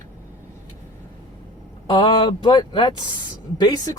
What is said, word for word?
Uh, but that's basically